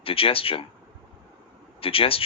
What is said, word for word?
digestion, digestion.